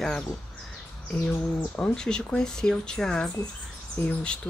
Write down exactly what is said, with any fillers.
Tiago, eu, antes de conhecer o Tiago, eu estudei